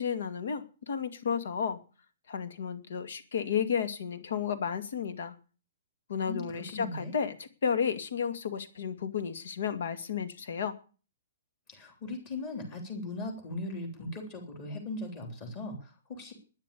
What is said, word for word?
나누며 부담이 줄어서 다른 팀원들도 쉽게 얘기할 수 있는 경우가 많습니다. 문화 음, 교문을 시작할 그렇겠네. 때 특별히 신경 쓰고 싶으신 부분이 있으시면 말씀해 주세요. 우리 팀은 아직 문화 공유를 본격적으로 해본 적이 없어서 혹시